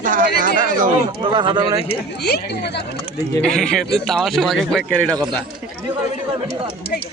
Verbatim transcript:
তাও সবাইকে কয়েক কথা